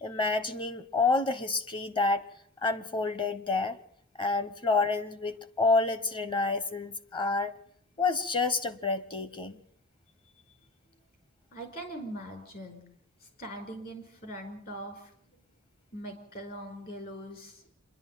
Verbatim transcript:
imagining all the history that unfolded there, and Florence, with all its Renaissance art, was just a breathtaking. I can imagine standing in front of Michelangelo's